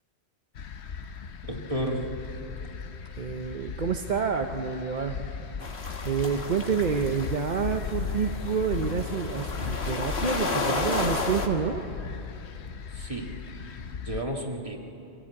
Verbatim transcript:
Héctor, Eh, ¿cómo está? ¿Cómo le va? Eh, cuénteme, ¿ya por fin pudo venir a su, a su terapia de que ya llevamos tiempo, ¿no? sí, llevamos un tiempo.